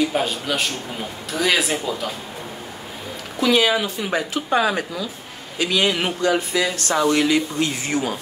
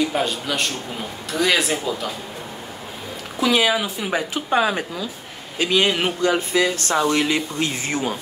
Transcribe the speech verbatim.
Page blanche pour nous, très important. Quand nous fin by tout paramètres nous, eh bien nous pourrons faire ça les preview.